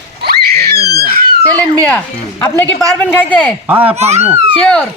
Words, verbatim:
সেলিম মিয়া, আপনি কি পারবেন খাইতে? হ্যাঁ পারবো। শিওর?